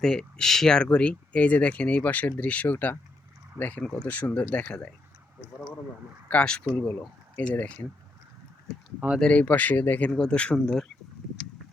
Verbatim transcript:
Share করি। এই যে দেখেন এই পাশের দৃশ্যটা দেখেন কত সুন্দর দেখা যায়, কাশফুলগুলো এই যে দেখেন আমাদের এই পাশে দেখেন কত সুন্দর।